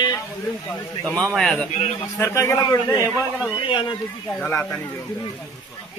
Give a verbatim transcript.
तमाम आहे आता सरकार गेला भेटले हे पण गेला झाला आता नाही